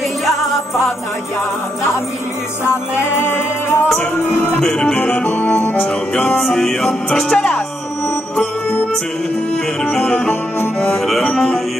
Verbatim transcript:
Я Παναγιά μιλήσαμε. Μπερμπέρο, Τσαλγάντσια. Jeszcze raz. Μπερμπέρο, Ηρακλή.